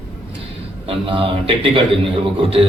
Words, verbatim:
ನನ್ನ technical team ಹೇಳ್ಬೇಕು,